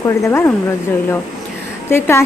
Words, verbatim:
করে দেওয়ার অনুরোধ রইল। তো একটু